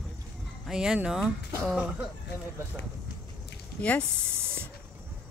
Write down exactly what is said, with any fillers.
Ayan, no? Oh. Yes.